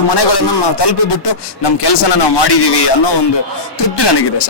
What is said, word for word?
ಮನೆಗಳನ್ನು ನಾವು ತಲುಪಿಬಿಟ್ಟು ನಮ್ಮ ಕೆಲಸನ ನಾವು ಮಾಡಿದೀವಿ ಅನ್ನೋ ಒಂದು ತೃಪ್ತಿ ನನಗಿದೆ ಸರ್.